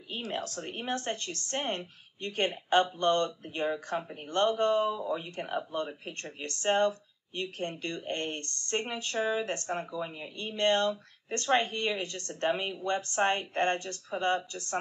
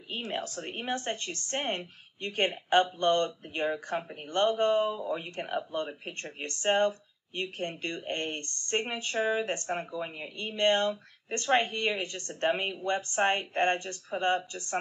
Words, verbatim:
email. So the emails that you send, you can upload your company logo, or you can upload a picture of yourself. You can do a signature that's going to go in your email. This right here is just a dummy website that I just put up, just some